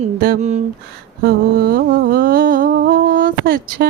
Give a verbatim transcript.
అందం ఓ సచ్చా